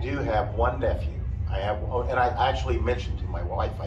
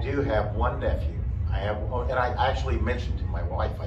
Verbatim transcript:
I do have one nephew. I have, and I actually mentioned to my wife,